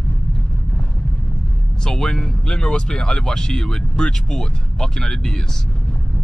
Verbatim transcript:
So when Glenmere was playing Oliver Shield with Bridgeport back in the days,